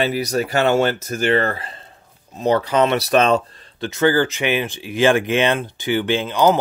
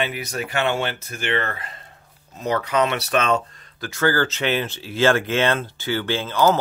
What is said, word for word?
nineties, they kind of went to their more common style. The trigger changed yet again to being almost